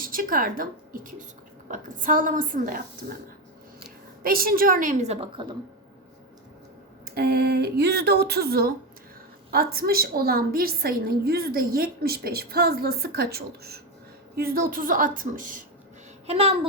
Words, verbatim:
çıkardım. iki yüz kırk. Bakın sağlamasını da yaptım hemen. Beşinci örneğimize bakalım. Ee, yüzde otuzu altmış olan bir sayının yüzde yetmiş beş fazlası kaç olur? yüzde otuzu altmış. Hemen